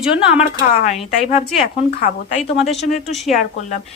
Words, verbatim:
জন্য আমার খাওয়া হয়নি, তাই ভাবছি এখন খাবো, তাই তোমাদের সঙ্গে একটু শেয়ার করলাম।